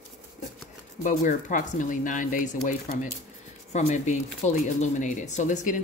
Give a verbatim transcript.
but we're approximately nine days away from it, from it being fully illuminated. So let's get into